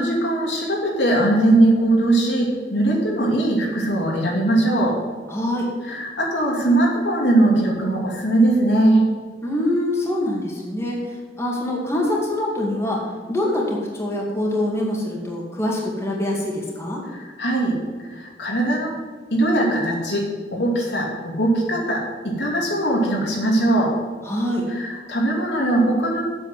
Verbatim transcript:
時間を調べて安全に行動し、濡れてもいい服装を選びましょう。はい。あと、スマートフォンでの記録もおすすめですね。うーん、そうなんですね。あ、その観察ノートにはどんな特徴や行動をメモすると詳しく比べやすいですか？はい。体の色や形、大きさ、動き方、いた場所を記録しましょう。はい。食べ物や他の